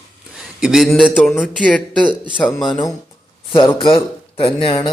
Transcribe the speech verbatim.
ഇതിൻ്റെ തൊണ്ണൂറ്റിയെട്ട് ശതമാനവും സർക്കാർ തന്നെയാണ്